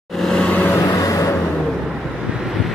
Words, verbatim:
(no speech)